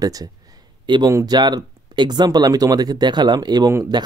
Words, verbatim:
এবং যার এক্সাম্পল আমি তোমাদেরকে দেখালাম এবং দেখা